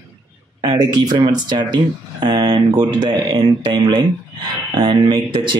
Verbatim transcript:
add a keyframe at starting and go to the end timeline and make the change.